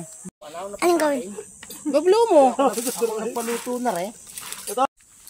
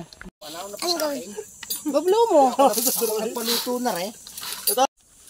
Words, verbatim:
Anong gawin? Bablo mo. Nagpaluto na rin.